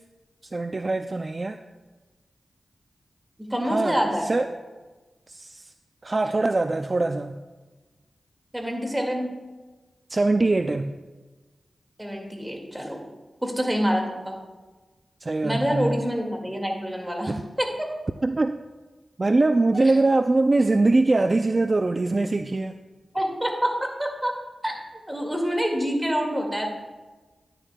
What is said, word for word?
Seventy five तो नहीं है, कम से ज्यादा है। हाँ थोड़ा ज्यादा है, थोड़ा सा। सेवेंटी सेवन सेवेंटी एट है। सेवेंटी एट चलो कुछ तो सही मारा था। सही मैंने यार रोडीज में देखा था ये नाइट्रोजन वाला। मतलब मुझे लग रहा है आपने अपनी जिंदगी की आधी चीजें तो रोडीज में सीखी है। उसमें ना एक जी के राउंड होता है